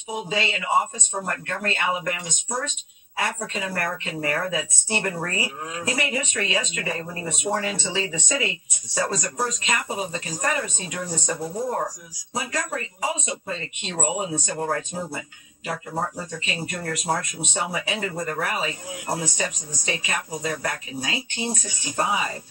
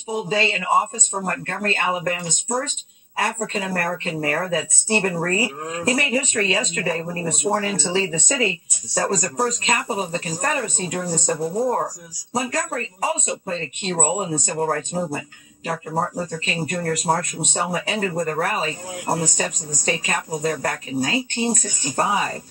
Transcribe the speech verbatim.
full day in office for Montgomery, Alabama's first African-American mayor. That's Stephen Reed. He made history yesterday when he was sworn in to lead the city that was the first capital of the Confederacy during the Civil War. Montgomery also played a key role in the civil rights movement. Doctor Martin Luther King Junior's march from Selma ended with a rally on the steps of the state capitol there back in nineteen sixty-five.